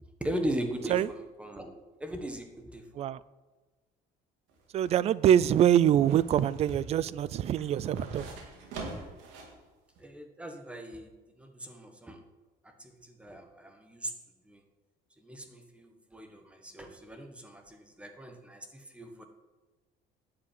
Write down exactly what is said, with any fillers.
Every day is a good day Sorry. for me. For every day is a good day for me. Wow. So there are no days where you wake up and then you're just not feeling yourself at all. Eh, that's if I did not do some of some activities that I, I am used to doing. So it makes me feel void of myself. So if I don't do some activities, like currently, I still feel void.